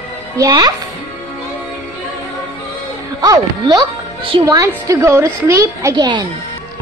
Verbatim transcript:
Yes? Oh, look! She wants to go to sleep again.